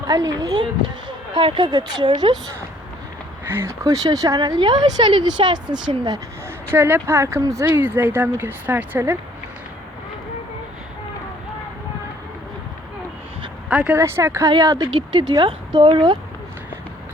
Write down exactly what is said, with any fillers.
Ali'yi parka götürüyoruz. Koşuyor şu an Ali. Yavaş Ali, düşersin şimdi. Şöyle parkımızı yüzeyden bir göstertelim. Arkadaşlar kar yağdı gitti diyor. Doğru.